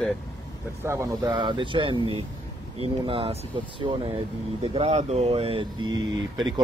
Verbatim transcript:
versavano da decenni in una situazione di degrado e di pericolo.